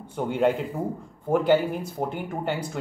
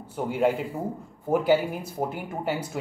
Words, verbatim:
So we write it two. four carry means fourteen, two times twenty.